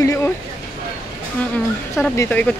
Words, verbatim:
Uli, oh. Mm-mm. Sarap dito ikot.